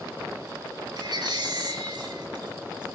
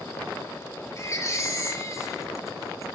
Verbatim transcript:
(no speech)